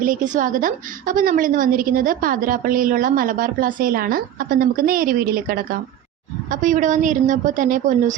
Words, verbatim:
ിലേക്ക് സ്വാഗതം. അപ്പോൾ നമ്മൾ ഇന്ന് വന്നിരിക്കുന്നത് പാതിരാപ്പള്ളിയിലുള്ള മലബാർ പ്ലാസയിലാണ്. അപ്പം നമുക്ക് നേരെ വീഡിയോയിലേക്ക് കടക്കാം. അപ്പോൾ ഇവിടെ വന്നിരുന്നപ്പോൾ തന്നെ പൊന്നൂസ്